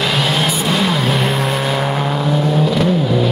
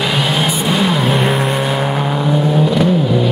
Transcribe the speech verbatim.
(no speech)